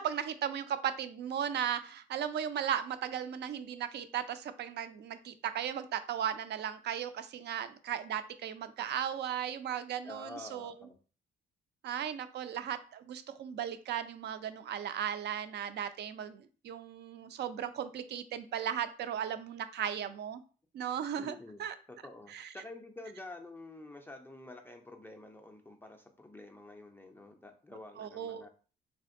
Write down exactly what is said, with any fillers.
'pag nakita mo yung kapatid mo na alam mo yung mala matagal mo nang hindi nakita ta's kapag nag nagkita kayo magtatawanan na lang kayo kasi nga ka dati kayong magkaaway, yung mga gano'n. So, Oo, oo. ay naku lahat gusto kong balikan yung mga gano'ng ala-ala na dati mag yung sobrang complicated pa lahat pero alam mo na kaya mo, 'no? Mm, totoo. Tsaka hindi ka gaanong masyadong malaki ang problema noon kumpara sa problema ngayon, eh, 'no, da gawa nga ng mga Oo.